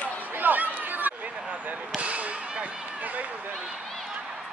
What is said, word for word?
Binnen gaan, Danny. Kijk, kom meedoen, Danny.